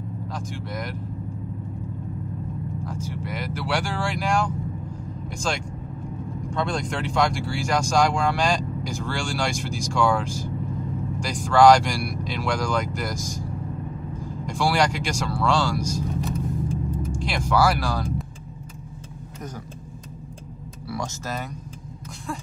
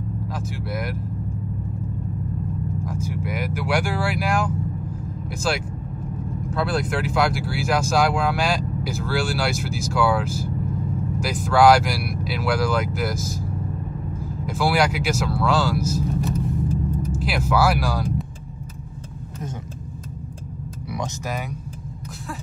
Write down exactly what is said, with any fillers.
Not too bad. Not too bad. The weather right now, it's like probably like thirty-five degrees outside where I'm at. It's really nice for these cars. They thrive in, in weather like this. If only I could get some runs. Can't find none. There's a Mustang.